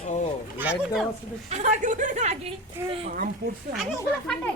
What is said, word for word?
ও light দেওয়া আছে দেখি আগে আম পড়ছে